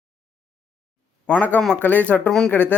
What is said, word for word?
வணக்கம் மக்களே, சற்று முன் கிடைத்த